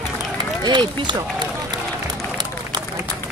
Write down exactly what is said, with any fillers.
¡Ey, piso!